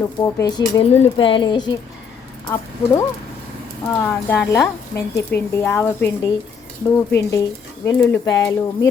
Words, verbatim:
పోపేసి వెల్లుల్లిపాయలు వేసి అప్పుడు దాంట్లో మెంతిపిండి, ఆవపిండి, నువ్వు పిండి, వెల్లుల్లిపాయలు,